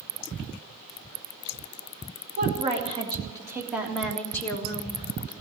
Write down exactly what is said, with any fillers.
What right had you to take that man into your room?